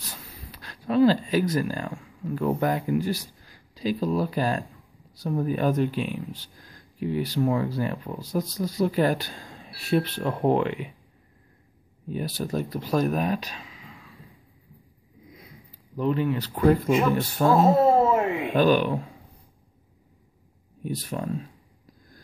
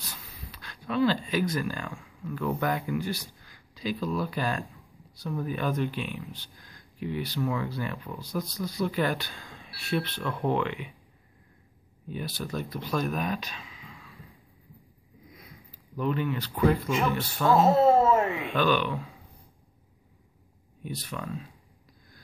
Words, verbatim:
So I'm going to exit now and go back and just take a look at some of the other games. Give you some more examples. Let's let's look at Ships Ahoy. Yes, I'd like to play that. Loading is quick, loading is fun. Ahoy! Hello. He's fun.